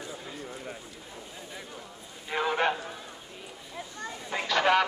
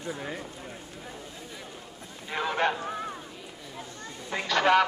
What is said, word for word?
Chiude. Big stop.